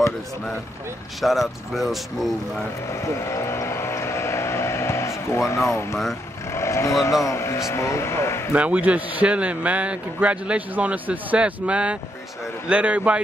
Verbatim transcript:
Artist, man. Shout out to Real Smooth, man. What's going on, man? What's going on, B Smooth? Man, we just chilling, man. Congratulations on the success, man. Appreciate it, bro. Let everybody